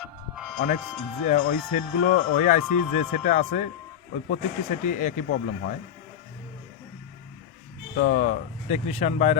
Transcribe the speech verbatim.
অনেক ওই সেটগুলো ওই আইসি যে সেটে আছে ওই প্রত্যেকটি সেটই একই প্রবলেম হয়। তো টেকনিশিয়ান বাইরে